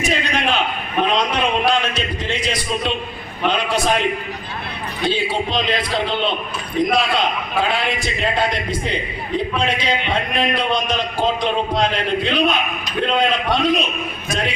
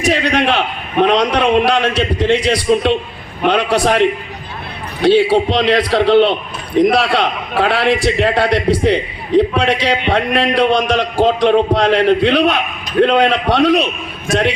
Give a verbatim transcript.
విధంగా మనం అందరం ఉండాలని చెప్పి తెలియజేసుకుంటూ మరొకసారి ఈ కుప్పం నియోజకవర్గంలో ఇందాక కడా నుంచి డేటా తెప్పిస్తే ఇప్పటికే పన్నెండు వందల కోట్ల రూపాయలైన విలువ విలువైన పనులు జరిగి